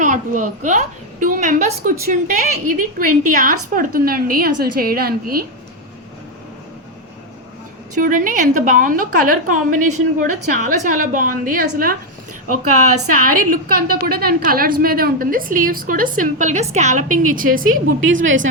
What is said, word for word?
Not work. Two members కూర్చుంటే ఇది twenty hours పడుతుందండి అసలు చేయడానికి. చూడండి ఎంత బాగుందో, కలర్ కాంబినేషన్ కూడా చాలా చాలా బాగుంది. అసలు ఒక శారీ లుక్ అంతా కూడా దాని కలర్స్ మీదే ఉంటుంది. స్లీవ్స్ కూడా సింపుల్గా స్కాలపింగ్ ఇచ్చేసి బుట్టీస్ వేసాం.